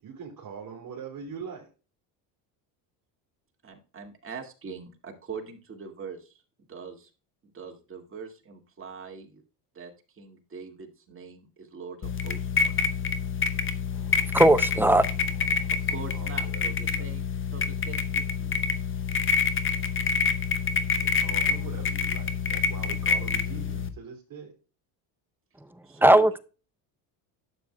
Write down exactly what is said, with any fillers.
You can call them whatever you like. I'm, I'm asking, according to the verse, does does the verse imply that King David's name is Lord of Hosts? Of course not. Of course not. So the same, so the same. Call him whatever you like. That's why we call him Jesus to this day. How So was